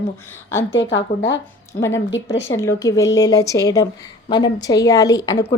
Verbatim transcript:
అంతేకాకుండా మనం డిప్రెషన్లోకి వెళ్ళేలా చేయడం, మనం చేయాలి అనుకున్న